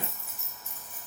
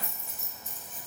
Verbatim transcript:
(no speech)